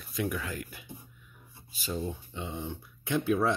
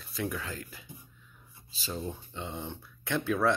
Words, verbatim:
finger height. So um, can't be a rat.